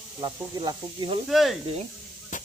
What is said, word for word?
লাফু কি লাফু কি হল